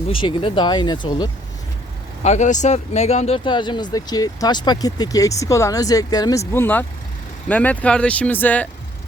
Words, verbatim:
Bu şekilde daha iyi net olur. Arkadaşlar Megane dört aracımızdaki taş paketteki eksik olan özelliklerimiz bunlar. Mehmet kardeşimize